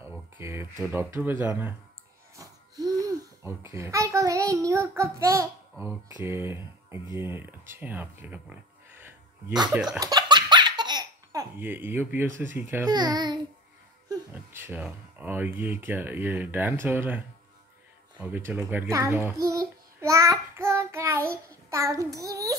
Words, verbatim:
Okay, तो doctor पे जाना है। ओके को मेरे न्यू कपड़े। ओके, ये अच्छे हैं आपके कपड़े। ये क्या ये ईओपीओ से सीखा है आपने? अच्छा, और ये क्या, ये डांस हो रहा है? ओके चलो करके दिखाओ। रात को